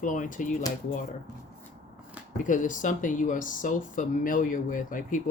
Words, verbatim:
flowing to you like water. Because it's something you are so familiar with. Like people